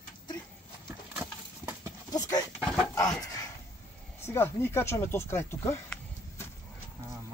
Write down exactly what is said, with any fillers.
три. Пускай. А, сега, ние качваме този край тук.